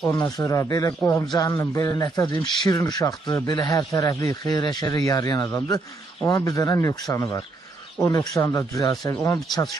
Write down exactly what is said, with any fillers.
Ondan sonra belə qohumcanım, belə nətə deyim, şirin uşaqdır, belə hər tərəfli, xeyrə şərə yarayan adamdır. Onun bir dənə nöqsanı var. O nöqsanı da düzəlsə, onun bir çatış